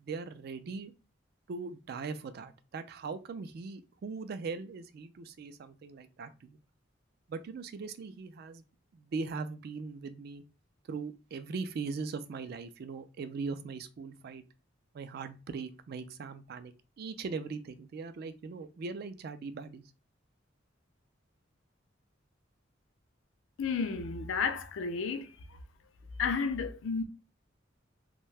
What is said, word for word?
They are ready to die for that. That how come he, who the hell is he to say something like that to you? But you know, seriously, he has, they have been with me through every phases of my life, you know, every of my school fight, my heartbreak, my exam panic, each and everything. They are like, you know, we are like chatty baddies. Hmm, that's great. And mm,